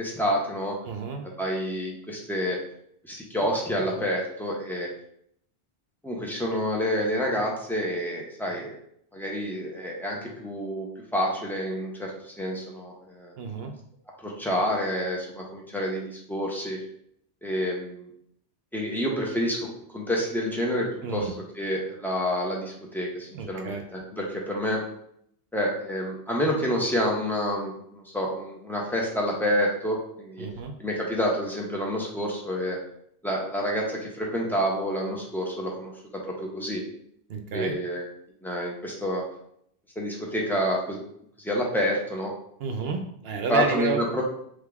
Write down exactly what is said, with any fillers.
Estate, no, Mh-mh. vai in queste questi chioschi all'aperto e comunque ci sono le le ragazze e sai, magari è è anche più più facile in un certo senso, no, ehm, Mh-mh. approcciare, insomma cominciare dei discorsi. Ehm, e io preferisco contesti del genere Mh. piuttosto che la la discoteca Okay. sinceramente, anche perché per me eh, ehm, a meno che non sia una non so, un una festa all'aperto, quindi Mh-mh. mi è capitato ad esempio l'anno scorso e la la ragazza che frequentavo l'anno scorso l'ho conosciuta proprio così, Okay. ehm, in in questo questa discoteca cos così all'aperto, no, Mh-mh. Eh, va bene, io mi appro